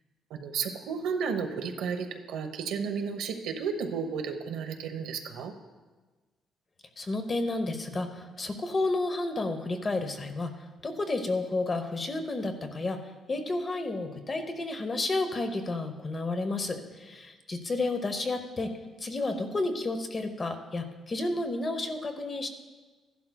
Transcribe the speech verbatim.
あの、速報判断の振り返りとか基準の見直しってどういった方法で行われているんですか？その点なんですが、速報の判断を振り返る際は、どこで情報が不十分だったかや影響範囲を具体的に話し合う会議が行われます。実例を出し合って、次はどこに気をつけるかや基準の見直しを確認し